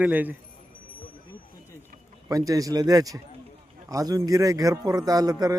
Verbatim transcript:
लिहायचे पंच्याऐंशीला द्यायचे. अजून गिऱ्हाईक घर परत आलं तर